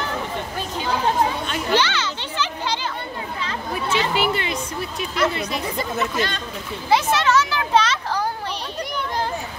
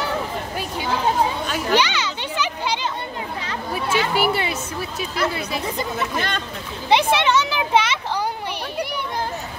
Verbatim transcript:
Wait, can we touch it? Yeah, they said pet it on their back. With two fingers, with two fingers. They said on their back only.